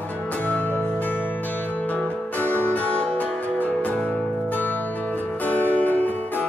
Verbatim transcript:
(no speech)